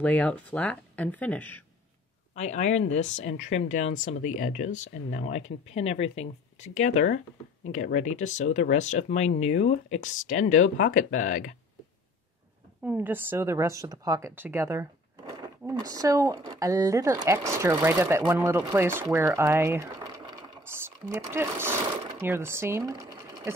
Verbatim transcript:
Lay out flat and finish. I ironed this and trimmed down some of the edges, and now I can pin everything together and get ready to sew the rest of my new Extendo pocket bag. And just sew the rest of the pocket together. And sew a little extra right at that one little place where I snipped it near the seam.